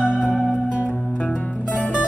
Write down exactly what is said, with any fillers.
(no speech)